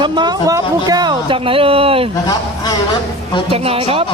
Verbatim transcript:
ธรรมะวะภูแก้วจากไหนเอ่ยนะครับจากไหนครับ